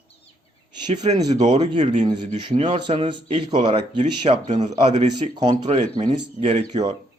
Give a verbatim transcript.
Şifrenizi doğru girdiğinizi düşünüyorsanız ilk olarak giriş yaptığınız adresi kontrol etmeniz gerekiyor.